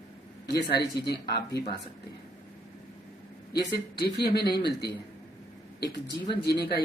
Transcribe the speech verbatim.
ये सारी चीजें आप भी पा सकते हैं। ये सिर्फ ट्रॉफी हमें नहीं मिलती है, एक जीवन जीने का